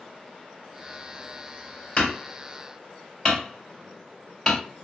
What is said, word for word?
(no speech)